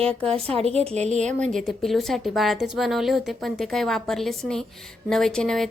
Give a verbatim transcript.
एक साडी घेतलेली आहे, म्हणजे ते पिलूसाठी बाळातच बनवले होते पण ते काही वापरलेच नाही. नवेचे नवे